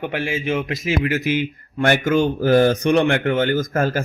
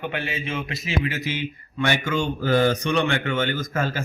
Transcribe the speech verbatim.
तो पहले जो पिछली वीडियो थी माइक्रो सोलह माइक्रो वाली, उसका हल्का